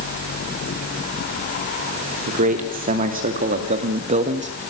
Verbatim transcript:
The great semicircle of government buildings.